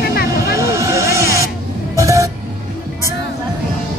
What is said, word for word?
还把头发弄直了耶。